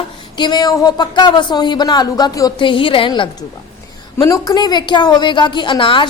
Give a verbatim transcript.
ਕਿਵੇਂ ਉਹ ਪੱਕਾ ਵਸੋਂ ਹੀ ਬਣਾ ਲੂਗਾ ਕਿ ਉੱਥੇ ਹੀ ਰਹਿਣ ਲੱਗ ਜੂਗਾ। ਮਨੁੱਖ ਨੇ ਵੇਖਿਆ ਹੋਵੇਗਾ ਕਿ ਅਨਾਜ